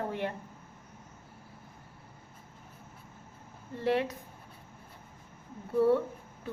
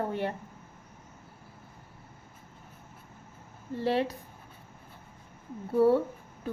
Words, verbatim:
पाहूया. Let's go